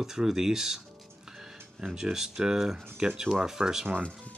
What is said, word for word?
through these and just uh, get to our first one.